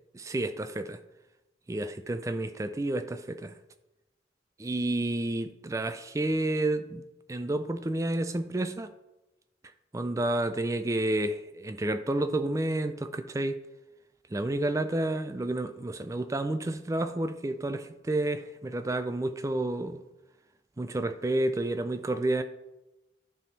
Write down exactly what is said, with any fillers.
Sí, estafeta. Y de asistente administrativo, estafeta. Y trabajé en dos oportunidades en esa empresa. Onda, tenía que entregar todos los documentos, ¿cachai? La única lata, lo que no, o sea, me gustaba mucho ese trabajo porque toda la gente me trataba con mucho, mucho respeto y era muy cordial.